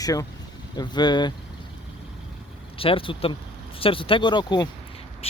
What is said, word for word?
się w czerwcu, tam w czerwcu tego roku